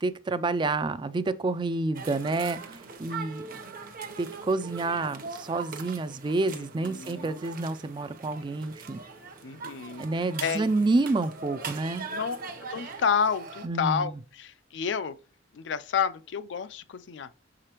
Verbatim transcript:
ter que trabalhar, a vida corrida, né, e ter que cozinhar sozinho às vezes, nem sempre, às vezes não, você mora com alguém, enfim, Uhum. né, É, desanima um pouco, né. não, total, total. Hum. E eu, engraçado que eu gosto de cozinhar.